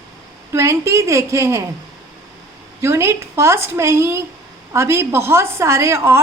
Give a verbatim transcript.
Twenty देखे हैं। Unit first में ही अभी बहुत सारे और